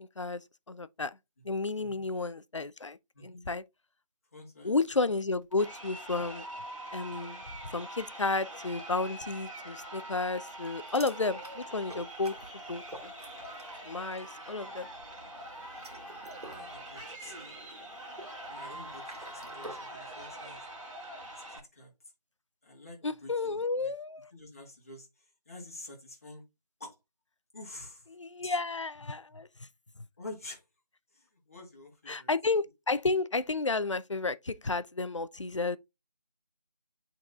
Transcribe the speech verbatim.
sneakers, all of that. The mini mini ones that is like Mm-hmm. inside. Fun size. Which one is your go-to from um from Kit Kat to Bounty to Snickers to all of them? Which one is your go-to go-to? Mars, all of them. I have a go to. So my own go to for Snickers should be the fun size. It's Kit Kat. I like breaking like the thing just has to just it has this satisfying oof. Yes. What what's your own I favorite? think I think I think that's my favorite Kit Kat, then Malteser.